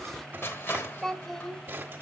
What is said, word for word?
Daddy.